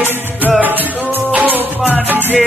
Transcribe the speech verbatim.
रखो पानी